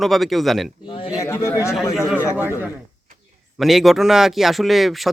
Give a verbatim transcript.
কোনোভাবে কেউ জানেন? মানে এই ঘটনা কি আসলে